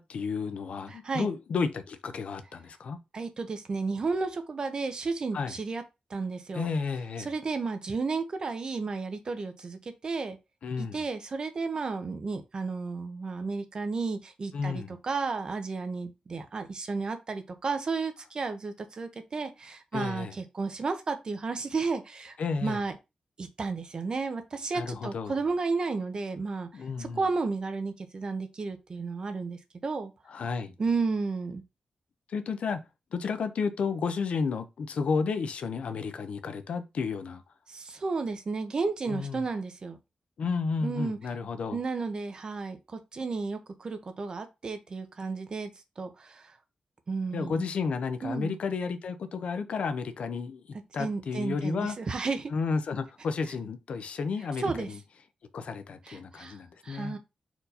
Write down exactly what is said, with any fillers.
ていうのは、はい。どうどういったきっかけがあったんですか？えっとですね、日本の職場で主人とはい。知り合ったんですえええよ。えええ。それで、まあ、じゅうねんくらい、まあ、やり取りを続けてうん。いて、それで、まあ、にあの、まあ、アメリカに行ったりとうん。か、アジアにで、あ一緒に会ったりとか、そういう付き合いをずっと続けて、ええまあ、ええ。結婚しますかっていう話で、ええええ。まあ、行ったんですよね。私はなるちょっと子ほど。供がいないので、まあ、うんうそこはん。もう身軽に決断できるっていうのはあるんですけど、はい。うーん。というと、じゃあ、どちらかというと、ご主人の都合で一緒にアメリカに行かれたっていうような。そうですね、現地の人うん。なんですよ。うんうんううん。ん。なるほど。なので、はい、こっちによく来ることがあってっていう感じで、ずっと、うでは、ごん、自身が何かアメうん、リカでやりたいことがあるからアメリカに行あ、ったっていうよりは、全然です。はい。うん、その、ご主人と一緒にアメリカにそうです。引っ越されたっていうような感じなんですね。は